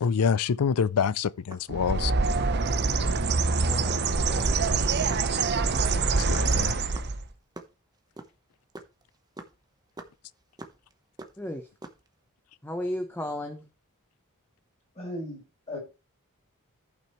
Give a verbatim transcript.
Oh yeah, shoot them with their backs up against walls. Hey, how are you, Colin? Hey, uh,